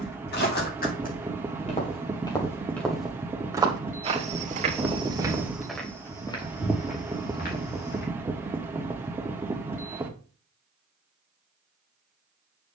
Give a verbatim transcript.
(no speech)